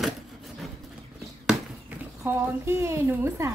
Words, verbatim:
ของที่หนูสา